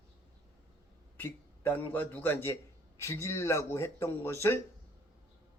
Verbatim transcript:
빅단과 누가 이제 죽이려고 했던 것을